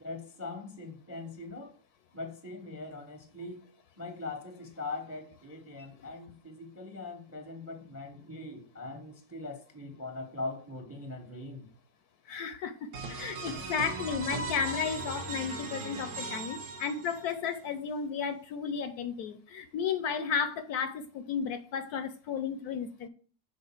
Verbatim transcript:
That sounds intense, you know. But same here, honestly. My classes start at eight a m and physically I am present, but mentally I am still asleep on a cloud floating in a dream. Exactly. My camera is off ninety percent of the time, and professors assume we are truly attentive. Meanwhile, half the class is cooking breakfast or scrolling through Instagram.